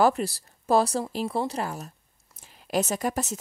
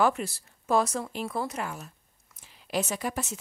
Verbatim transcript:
próprios possam encontrá-la. Essa capacidade